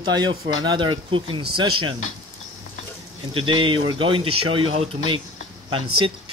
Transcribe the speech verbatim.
Tayo for another cooking session, and today we're going to show you how to make pancit